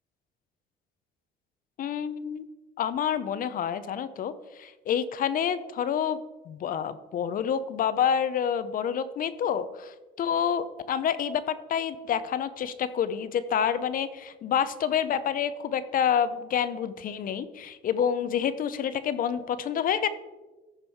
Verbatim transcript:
উম, আমার মনে হয় জানো তো, এইখানে ধরো বা- বড়লোক বাবার আহ, বড়লোক মেয়ে তো তো আমরা এই ব্যাপারটাই দেখানোর চেষ্টা করি যে তার মানে বাস্তবের ব্যাপারে খুব একটা জ্ঞান বুদ্ধি নেই, এবং যেহেতু ছেলেটাকে বন- পছন্দ হয়ে গেছে